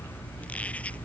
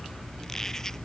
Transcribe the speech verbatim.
(no speech)